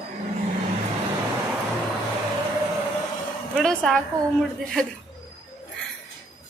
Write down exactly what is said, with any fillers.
ಬಿಡು ಸಾಕು, ಹೂ ಮುಡ್ದಿರೋದು.